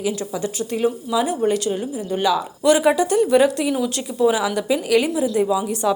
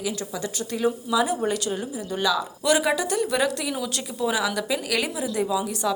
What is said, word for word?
என்ற பதற்றத்திலும் மன உளைச்சலிலும் இருந்துள்ளார். ஒரு கட்டத்தில் விரக்தியின் உச்சிக்கு போன அந்த பெண் எலி மருந்தை வாங்கி சாப்பிட்டு